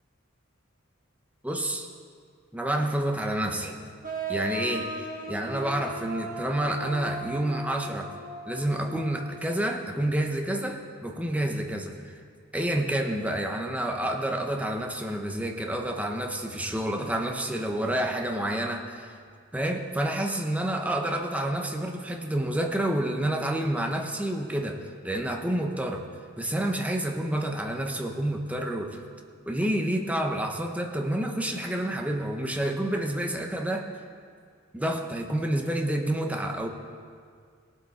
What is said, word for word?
بص، انا بعرف اضغط على نفسي. يعني ايه؟ يعني انا بعرف ان طالما انا أنا يوم عشرة لازم اكون كذا، اكون جاهز لكذا، بكون جاهز لكذا. ايا كان بقى، يعني انا اقدر اضغط على نفسي وانا بذاكر، اضغط على نفسي في الشغل، اضغط على نفسي لو ورايا حاجه معينه. فاهم؟ فانا حاسس ان انا اقدر اضغط على نفسي برضو في حته المذاكره، وان انا اتعلم مع نفسي وكده، لان هكون مضطر. بس انا مش عايز اكون بضغط على نفسي واكون مضطر و... ليه ليه تعب الاعصاب ده؟ طب ما انا اخش الحاجه اللي انا حاببها، ومش هيكون بالنسبه لي ساعتها ده ضغط، هيكون بالنسبه لي ده دي متعه او